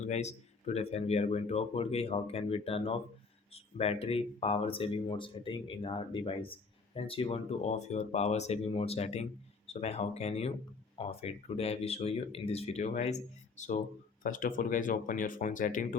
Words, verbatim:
Guys, today when we are going to talk about how can we turn off battery power saving mode setting in our device. Hence you want to off your power saving mode setting, so by how can you off it? Today I will show you in this video, guys. So first of all, guys, open your phone setting to